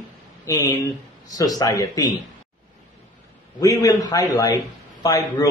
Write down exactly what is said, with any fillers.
in society. We will highlight five roles